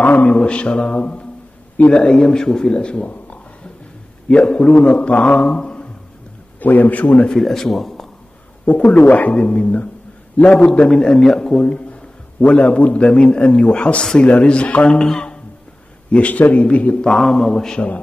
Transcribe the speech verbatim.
الطعام والشراب إلى أن يمشوا في الأسواق، يأكلون الطعام ويمشون في الأسواق. وكل واحد منا لا بد من أن يأكل ولا بد من أن يحصل رزقا يشتري به الطعام والشراب.